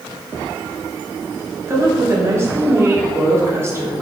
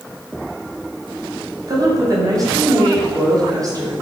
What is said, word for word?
Fill up with a nicely made oiled custard.